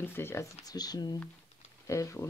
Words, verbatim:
günstig, also zwischen elf und